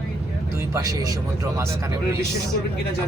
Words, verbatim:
দুই পাশে সমুদ্র, মাঝখানে বিশেষ করবেন কিনা